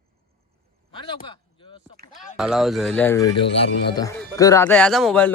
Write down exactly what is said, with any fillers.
मला व्हिडिओ काढून आता कर आता याचा मोबाईल